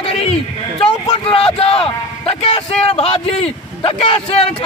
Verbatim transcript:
चौपट राजा टके शेर भाजी टके शेर